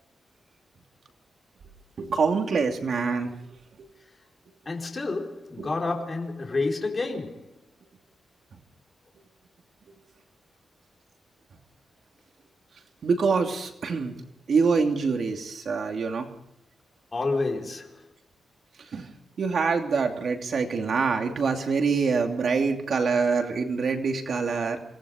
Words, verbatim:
Countless, man. and still got up and raced again. Because ego injuries, uh, you know. Always. You had that red cycle, nah. It was very uh, bright color, in reddish color.